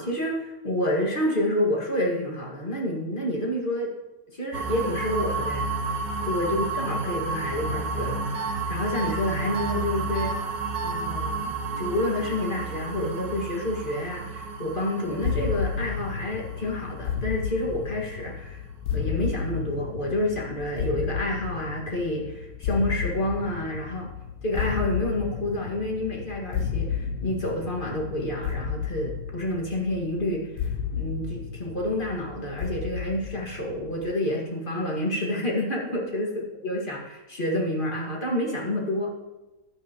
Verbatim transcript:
其实我上学的时候，我数学挺好的。那你那你这么一说，其实也挺适合我的呗。这个就正好可以跟孩子一块儿学了。然后像你说的，还能够就是对，嗯，就无论他申请大学或者说对学数学呀、啊、有帮助，那这个爱好还挺好的。但是其实我开始呃也没想那么多，我就是想着有一个爱好啊，可以消磨时光啊，然后这个爱好也没有那么枯燥，因为你每下一盘棋。你走的方法都不一样，然后它不是那么千篇一律，嗯，就挺活动大脑的，而且这个还需要手，我觉得也挺防老年痴呆的。我觉得有想学这么一门爱好，但是没想那么多。